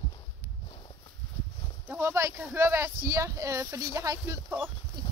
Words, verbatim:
Jeg håber, I kan høre, hvad jeg siger, øh, fordi jeg har ikke lyd på.